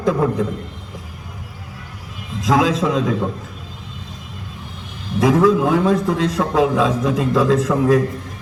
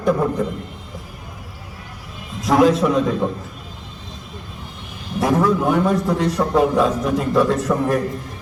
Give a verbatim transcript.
পড়তে পারি জুলাই সনদের কথা। দীর্ঘ নয় মাস ধরে সকল রাজনৈতিক দলের সঙ্গে